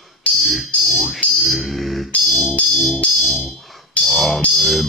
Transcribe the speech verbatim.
Gdzieś tu, mamy